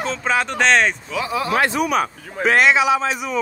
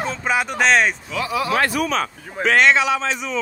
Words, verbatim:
Com o prato dez. Oh, oh, oh. Mais uma. Mais Pega uma. lá mais uma.